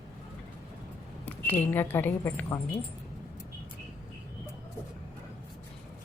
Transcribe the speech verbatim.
క్లీన్గా కడిగి పెట్టుకోండి.